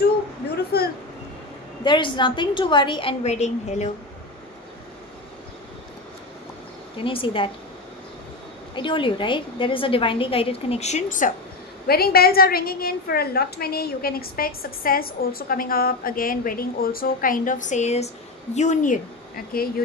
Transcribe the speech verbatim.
Too beautiful. There is nothing to worry and wedding. Hello. Can you see that? I told you, right? There is a divinely guided connection. So, wedding bells are ringing in for a lot many. You can expect success also coming up. Again, wedding also kind of says union. Okay,